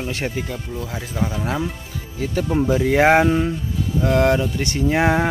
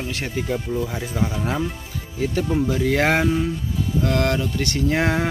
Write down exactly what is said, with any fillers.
usia tiga puluh hari setelah tanam itu pemberian e, nutrisinya